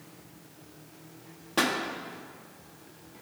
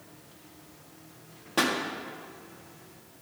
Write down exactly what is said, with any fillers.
(no speech)